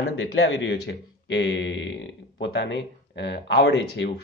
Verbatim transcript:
આનંદ એટલે આવી રહ્યો છે કે પોતાને આવડે છે એવું